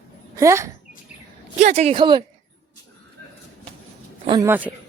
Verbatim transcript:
હે ક્યાં છે કે ખબર અન માથે